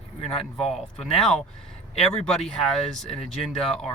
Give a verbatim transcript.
you're not involved. But now everybody has an agenda or